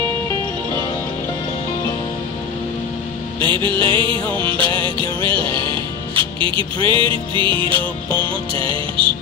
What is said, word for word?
Baby, lay on back and relax. Kick your pretty feet up on my dash.